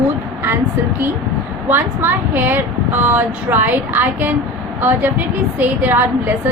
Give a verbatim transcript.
smooth and silky. Once my hair uh, dried, I can uh, definitely say there are lesser